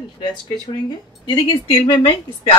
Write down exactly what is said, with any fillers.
Rest पे छोड़ेंगे। ये देखिए इस तेल में मैं इस प्याज